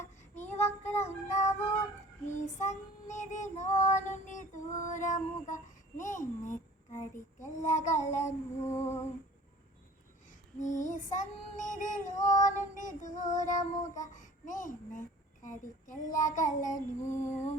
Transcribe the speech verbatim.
నీవక్కడ ఉన్నావు, నీ సన్నిధిలో నుండి దూరముగా నేనెక్కడికెళ్ళగలను. నీ సన్నిధిలో నుండి దూరముగా నేనెక్కడికెళ్ళగలను.